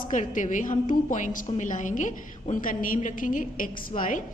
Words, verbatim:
करते हुए हम टू पॉइंट्स को मिलाएंगे, उनका नेम रखेंगे एक्स वाई